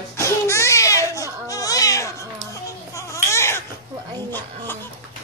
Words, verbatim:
Hindi. Ay na, ay na. Ay na.